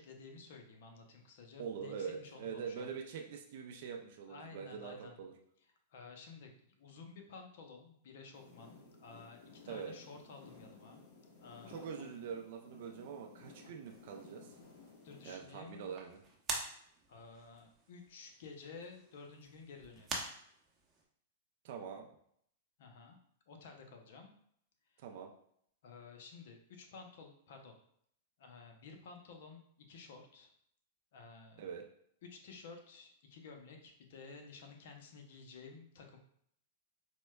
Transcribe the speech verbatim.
eklediğimi söyleyeyim, anlatayım kısaca. Bir de Olur, evet. eksilmiş olur Evet, evet. Böyle bir oluşan. checklist gibi bir şey yapmış oluruz. Aynen, Bence daha aynen. tatlı olur. Eee, şimdi uzun bir pantolon, bir eşofman, aaa, iki tane Evet. şort aldım yanıma. Çok Aaa özür diliyorum, lafını böleceğim ama kaç günlük kalacağız? Dur Yani tahmin düşüneyim. olarak. Aaa, üç gece, dördüncü gün geri dönüyoruz. Tamam. Hı hı. Otelde kalacağım. Tamam. Eee, şimdi üç pantol pardon, eee, bir pantolon, iki şort, eee, Evet. üç tişört, iki gömlek, bir de nişanın kendisine giyeceğim takım.